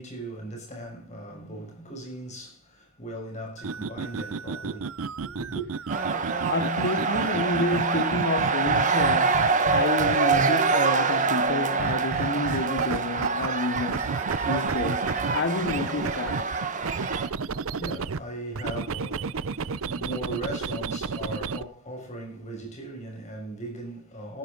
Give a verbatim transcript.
to understand uh, both cuisines well enough to combine them properly. Uh, unfortunately, we were speaking of this, uh, how music uh, some people are becoming vegetarian or vegan these days. Have you noticed that? Yeah, I have more restaurants are o- offering vegetarian and vegan uh,